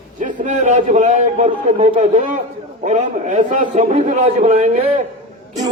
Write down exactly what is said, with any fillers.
जिसने राज्य बनाया एक बार उसको मौका दो और हम ऐसा समृद्ध राज्य बनाएंगे